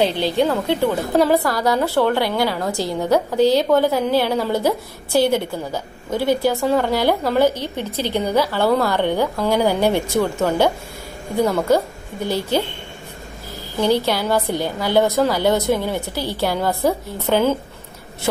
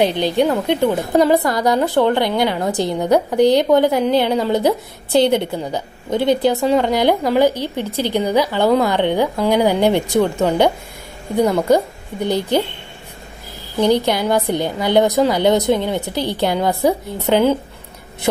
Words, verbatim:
സൈഡിലേക്ക് നമുക്ക് ഇട്ട് കൊടുക്കും. അപ്പോൾ നമ്മൾ സാധാരണ ഷോൾഡർ എങ്ങനെയാണോ ചെയ്യുന്നത് അതേപോലെ തന്നെയാണ് നമ്മളിത് ചെയ്തെടുക്കുന്നത്. ഒരു വ്യത്യാസം എന്ന് പറഞ്ഞാൽ നമ്മൾ ഈ പിടിച്ചിരിക്കുന്നത് അളവ് മാറരുത്, അങ്ങനെ തന്നെ വെച്ചു കൊടുത്തുകൊണ്ട് ഇത് നമുക്ക് ഇതിലേക്ക് ഇങ്ങനെ ഈ ക്യാൻവാസ് ഇല്ലേ, നല്ല വശവും നല്ല വശവും ഇങ്ങനെ വെച്ചിട്ട് ഈ ക്യാൻവാസ് ഫ്രണ്ട്